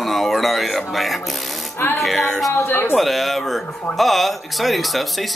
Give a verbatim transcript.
No, we're not. Who cares? Whatever. Uh, exciting stuff. Stacey